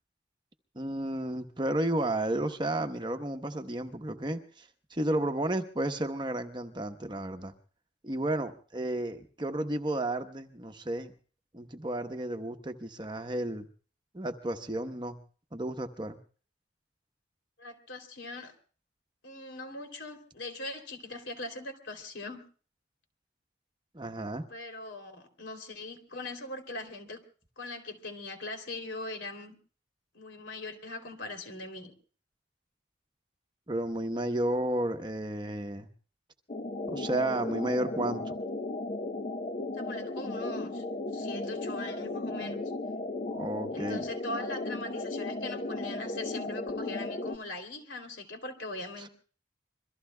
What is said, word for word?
Mm, pero igual, o sea, míralo como un pasatiempo. Creo que si te lo propones, puedes ser una gran cantante, la verdad. Y bueno, eh, ¿qué otro tipo de arte? No sé, un tipo de arte que te guste, quizás el, la actuación, no, no te gusta actuar. La actuación, mm, no mucho. De hecho, de chiquita fui a clases de actuación, Ajá. pero no seguí con eso porque la gente con la que tenía clase yo eran muy mayores a comparación de mí. Pero muy mayor, eh, o sea, muy mayor cuánto. O sea, ponle tú como unos siete, ocho años más o menos. Ok. Entonces todas las dramatizaciones que nos ponían a hacer siempre me cogían a mí como la hija, no sé qué, porque obviamente